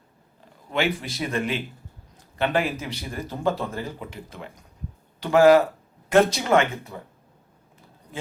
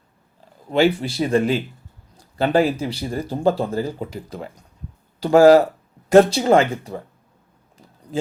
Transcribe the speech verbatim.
Wife ವಿಷಯದಲ್ಲಿ, ಗಂಡ ಹೆಂಡತಿ ವಿಷಯದಲ್ಲಿ ತುಂಬ ತೊಂದರೆಗಳು ಕೊಟ್ಟಿರ್ತವೆ, ತುಂಬ ಖರ್ಚುಗಳು ಆಗಿರ್ತವೆ.